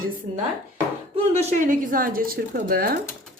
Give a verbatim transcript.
Bunu da şöyle güzelce çırpalım.